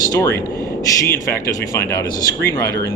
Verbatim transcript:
story. She, in fact, as we find out, is a screenwriter, and